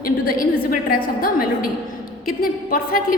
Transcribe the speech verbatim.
into the invisible tracks of the melody. कितने perfectly